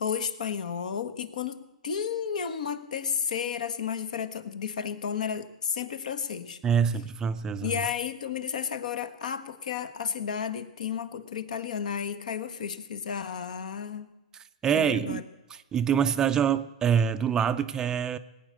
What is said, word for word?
ou espanhol, e quando tinha uma terceira, assim, mais diferente, diferentona, era sempre francês. É, sempre francesa. E aí tu me dissesse agora, ah, porque a, a cidade tinha uma cultura italiana, aí caiu a ficha, eu fiz, ah, É, entendi agora. e, e tem uma cidade ó, é, do lado que é